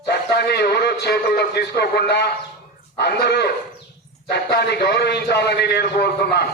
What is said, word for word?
చట్టాన్ని ఎవరూ చేతుల్లో తీసుకోకుండా అందరూ చట్టాన్ని గౌరవించాలని నేను కోరుతున్నాను.